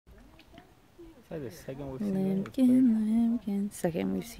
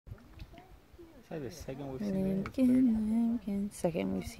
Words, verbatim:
It's like the second we've seen Limpkin, Limpkin. Second we've seen